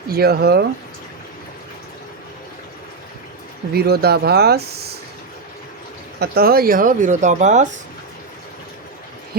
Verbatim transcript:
यह विरोधाभास अतः यह विरोधाभास